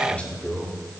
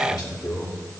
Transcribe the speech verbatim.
asked the girl.